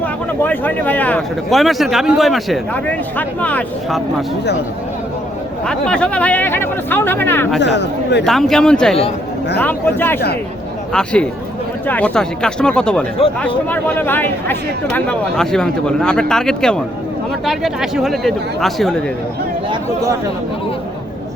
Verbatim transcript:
এখনো বয়স হয়নি ভাইয়া। কয় মাসের গাভিন? কয় মাসের গাভিন? সাত মাস। সাত মাস সাত মাস হবে ভাইয়া, এখানে কোনো সাউন্ড হবে না। আচ্ছা, দাম কেমন চাইলে? দাম পঁচাশি। আশি? পঁচাশি। কাস্টমার কত বলে? কাস্টমার বলে ভাই আশি একটু ভাঙতে বলে। আশি ভাঙতে বলেন। আপনার টার্গেট কেমন? আমার টার্গেট আশি হলে দিয়ে দেবো। আশি হলে দিয়ে দেবো।